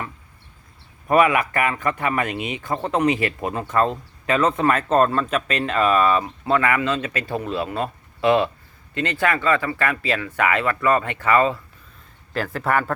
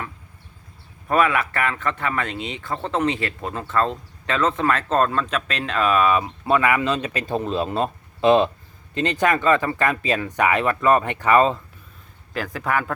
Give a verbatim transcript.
เพราะว่าหลักการเขาทำมาอย่างนี้เขาก็ต้องมีเหตุผลของเขาแต่รถสมัยก่อนมันจะเป็นเอ่อหม้อน้ำนั้นจะเป็นธงเหลืองเนาะเออทีนี้ช่างก็ทำการเปลี่ยนสายวัดรอบให้เขาเปลี่ยนสายพานพลา